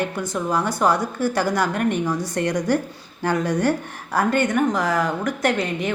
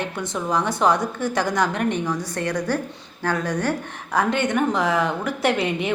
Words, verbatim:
வாய்ப்புன்னு சொல்லுவாங்க. ஸோ அதுக்கு தகுந்த மாதிரி நீங்கள் வந்து செய்கிறது நல்லது. அன்றைய தினம் நம்ம உடுத்த வேண்டிய